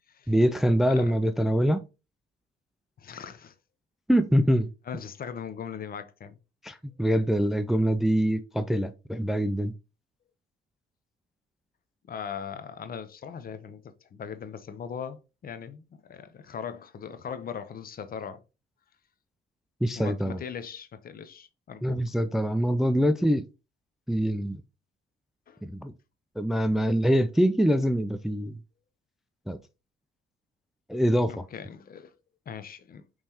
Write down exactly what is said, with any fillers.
بيتخن بقى لما بيتناولها. انا مش هستخدم الجملة دي معاك تاني. بجد الجملة دي قاتلة، بحبها جدا. آه انا بصراحة شايف ان انت بتحبها جدا، بس الموضوع يعني يعني خرج حدود خرج بره حدود السيطرة. مفيش وما ما سيطرة. تقلش ما تقلش مفيش ارجوك. سيطرة الموضوع دلوقتي. يعني ما, ما اللي هي بتيجي لازم يبقى فيه لا، إضافة. اوكي. ماشي.